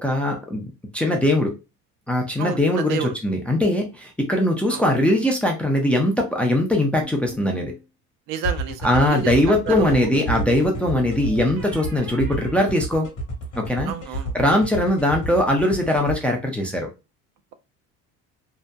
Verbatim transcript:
ఒక చిన్న దేవుడు. ఆ చిన్న అవును. చిన్న దేవుడి దేవుడు. గురించొచ్చింది. అంటే ఇక్కడ నువ్వు చూసుకో ఆ అవును. రిలిజియస్ ఫ్యాక్టర్ అనేది ఎంత ప్ ఎంత ఇంపాక్ట్ చూపిస్తుందనేది. నిజంగా. ఆ నిజంగా. రిలీజియస్ దైవత్వం ఫ్యాక్టరు అనేది, ఆ దైవత్వం అనేది ఎంత చూస్తుందని చూడు. ఇప్పుడు 'ట్రిపుల్ ఆర్' తీసుకో. ఓకేనా? అవునవును. 'రామ్ చరణ్' దాంట్లో 'అల్లూరి సీతారామరాజు' క్యారెక్టర్ చేశారు.